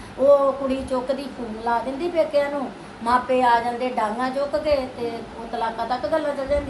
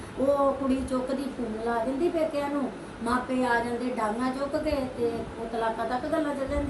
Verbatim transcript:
ਉਹ ਕੁੜੀ ਚੁੱਕਦੀ ਫੋਨ ਲਾ ਦਿੰਦੀ ਪੇਕਿਆਂ ਨੂੰ, ਮਾਪੇ ਆ ਜਾਂਦੇ ਡਾਂਗਾ ਚੁੱਕ ਕੇ ਤੇ ਉਹ ਤਲਾਕਾਂ ਤੱਕ ਗੱਲਾਂ ਚੱਲ ਜਾਂਦੀਆਂ।